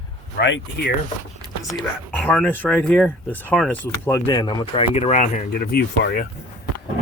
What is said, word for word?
right here. See that harness right here? This harness was plugged in. I'm gonna try and get around here and get a view for you.